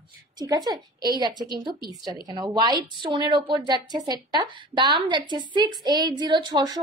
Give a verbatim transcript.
ঠিক আছে, এই যাচ্ছে কিন্তু পিসটা দেখে নাও, হোয়াইট স্টোনের ওপর যাচ্ছে সেটটা, দাম যাচ্ছে সিক্স এইট জিরো ছশো